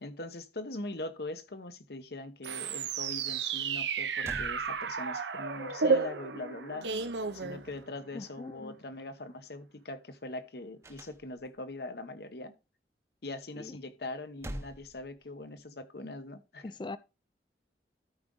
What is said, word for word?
Entonces, todo es muy loco. Es como si te dijeran que el COVID en sí no fue porque esa persona se comió un murciélago y bla, bla, bla. Game over. Sino que detrás de eso hubo otra mega farmacéutica que fue la que hizo que nos dé COVID a la mayoría. Y así nos sí. inyectaron y nadie sabe qué hubo en esas vacunas, ¿no? Exacto.